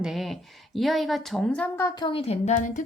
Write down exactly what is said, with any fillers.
네, 이 아이가 정삼각형이 된다는 특